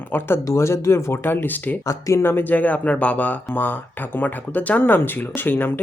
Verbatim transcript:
অর্থাৎ দু হাজার দুই এর ভোটার লিস্টে আত্মীয়ের নামের জায়গায় আপনার বাবা, মা, ঠাকুমা, ঠাকুরদা যার নাম ছিল সেই নামটাই